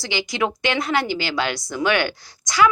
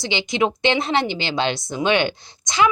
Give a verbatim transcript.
속에 기록된 하나님의 말씀을 참